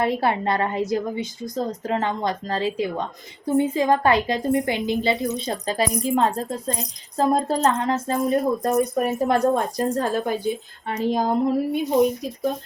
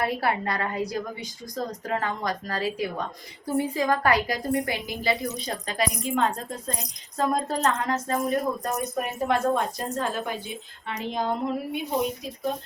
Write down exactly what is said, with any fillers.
सकाळी काढणार आहे, जेव्हा विष्णू सहस्त्रनाम वाचणार आहे तेव्हा. तुम्ही सेवा काय काय तुम्ही पेंडिंगला ठेवू शकता, कारण की माझं कसं आहे समर्थ लहान असल्यामुळे होता होईपर्यंत माझं वाचन झालं पाहिजे आणि म्हणून मी होईल तितकं